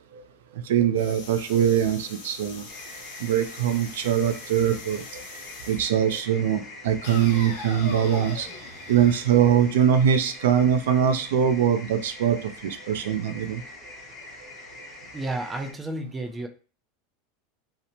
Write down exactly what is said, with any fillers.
I think that Archie Williams it's a very comic character, but it's also iconic and balanced. Even though you know he's kind of an asshole, but that's part of his personality. Yeah, I totally get you.